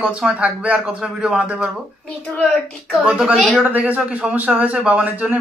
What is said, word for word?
কত সময় থাকবে আর কত সময় ভিডিও বানাতে পারবো। গতকাল ভিডিওটা দেখেছো কি সমস্যা হয়েছে বাবানের জন্য?